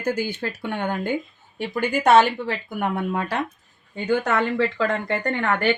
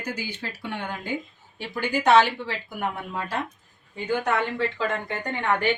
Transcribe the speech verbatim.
అయితే తీసి పెట్టుకున్నా కదండి. ఇప్పుడు ఇది తాలింపు పెట్టుకుందాం అనమాట. ఇదిగో తాలింపు పెట్టుకోవడానికి అయితే నేను అదే